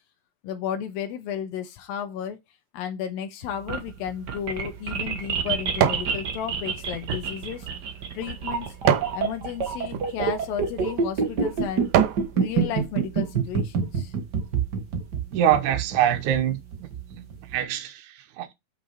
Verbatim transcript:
the body very well this hour, and the next hour we can go even deeper into medical topics like diseases, treatments, emergency care, surgery, hospitals, and real life medical situations. Yeah, that's right. And next,